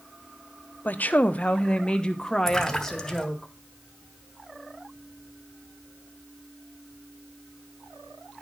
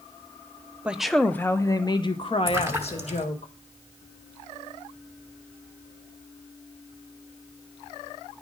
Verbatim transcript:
By Jove, how they made you cry out, said Job.